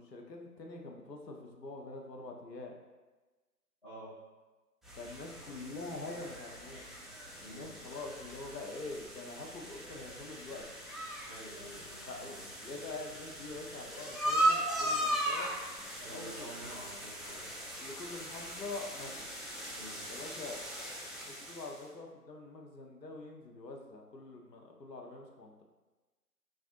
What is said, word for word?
الشركات التانية كانت بتوصل في اسبوع وثلاث واربع ايام. اه فالناس كلها هدف هتموت. الناس خلاص اللي هو بقى ايه ده انا هاكل قطه هياكلوا دلوقتي. يبقى الناس دي راجعه لكل محافظه يا باشا تكتب عربيه تقف قدام المخزن ده وينزل يوزع كل كل عربيه ماسكه منطقه.